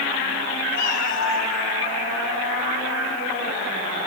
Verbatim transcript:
(no speech)